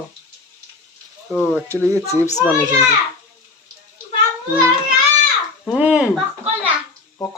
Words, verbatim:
ଓ actually ये chips बनेଛନ୍ତି। हम्म